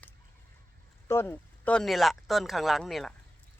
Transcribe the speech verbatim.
ต้นต้นนี่ละต้นข้างหลังนี่ละ